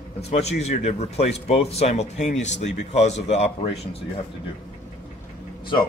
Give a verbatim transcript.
It's much easier to replace both simultaneously because of the operations that you have to do. So,